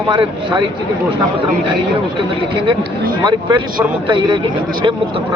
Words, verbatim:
हमारे सारी चीजें घोषणा पत्र हम जारी है उसके अंदर लिखेंगे। हमारी पहली प्रमुखता ये रहेगी कि छह मुक्त